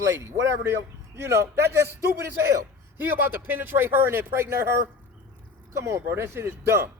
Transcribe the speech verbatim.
lady, whatever they, you know, that's just stupid as hell. He about to penetrate her and impregnate her. Come on, bro, that shit is dumb.